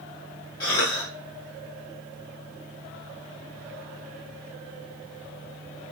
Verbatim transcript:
(no speech)